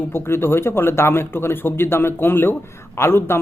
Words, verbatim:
উপকৃত হয়েছে, ফলে দাম একটুখানি সবজির দামে কমলেও আলুর দাম